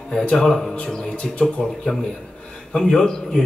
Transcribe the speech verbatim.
誒，即係可能完全未接觸過錄音嘅人。咁如果完